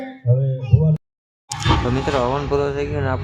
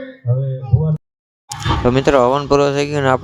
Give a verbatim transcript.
હવે તો મિત્રો હવન પૂરો થઈ ગયો ને